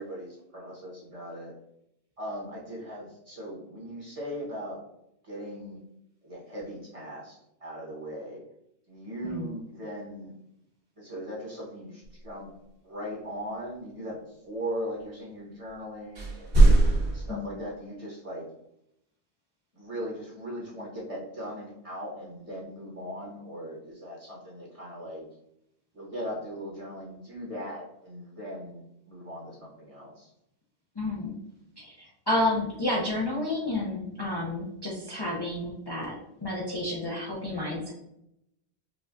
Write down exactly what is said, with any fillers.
everybody's process about it. Um, I did have, so when you say about getting like a heavy task out of the way, do you then, so is that just something you just jump right on? Do you do that before, like you're saying, you're journaling, stuff like that? Do you just like, really just, really just want to get that done and out and then move on? Or is that something that kind of like, you'll get up, do a little journaling, do that, and then move on to something else? Mm. Um, yeah, journaling and um, just having that meditation, that healthy mindset